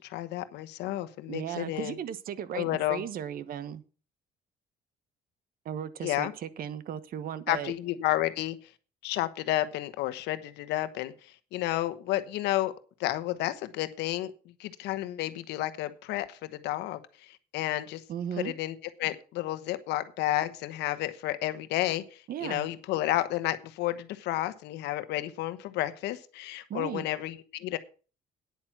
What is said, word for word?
try that myself and mix it Yeah, 'cause you can in just stick it a right in the little. freezer even. A rotisserie Yeah. chicken, go through one After bite. you've already chopped it up and or shredded it up and, you know, what you know, that well, that's a good thing. You could kinda maybe do, like, a prep for the dog and just put it Mhm. in different little Ziploc bags and have it for every day. You know, Yeah. you pull it out the night before to defrost, and you have it ready for him for breakfast or Right. whenever you need it.